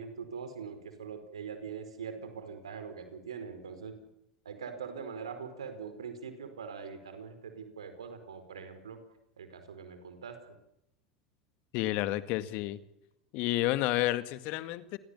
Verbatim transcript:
tú todo, sino que solo ella tiene cierto porcentaje de lo que tú tienes. Entonces, hay que actuar de manera justa desde un principio para evitarnos este tipo de cosas, como por ejemplo el caso que me contaste. Sí, la verdad que sí. Y bueno, a ver, sinceramente.